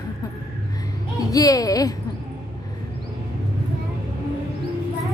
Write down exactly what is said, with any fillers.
ये